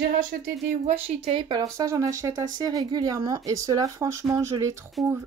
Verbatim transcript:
J'ai racheté des washi tape. Alors ça, j'en achète assez régulièrement. Et ceux-là, franchement, je les trouve